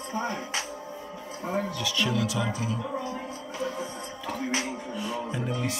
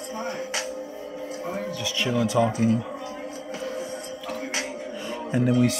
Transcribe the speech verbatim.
Just chilling, talking. And then we